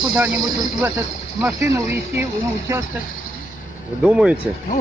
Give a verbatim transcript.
Куда-нибудь вот в эту машину увезти, на участок. Вы думаете? Ну,